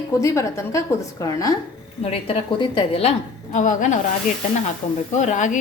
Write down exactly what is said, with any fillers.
ಕುದಿ ಬರೋ ತನಕ ಕುದಿಸ್ಕೊಳ್ಳೋಣ. ನೋಡಿ ಈ ಥರ ಕುದೀತಾ ಇದೆಯಲ್ಲ, ಆವಾಗ ನಾವು ರಾಗಿ ಹಿಟ್ಟನ್ನು ಹಾಕ್ಕೊಬೇಕು. ರಾಗಿ